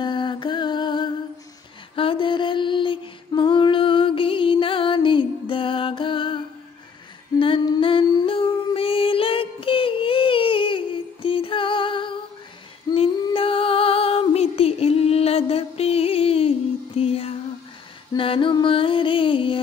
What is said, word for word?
ಅದರಲ್ಲಿ ಮುಳುಗಿ ನಾನಿದ್ದಾಗ ನನ್ನನ್ನು ಮೇಲಕ್ಕೆ ಎತ್ತಿದ ನಿನ್ನ ಮಿತಿ ಇಲ್ಲದ ಪ್ರೀತಿಯ ನಾನು ಮರೆಯ